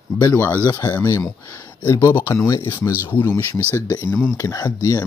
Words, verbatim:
بل وعزفها أمامه. البابا كان واقف مذهول ومش مصدق إن ممكن حد يعمل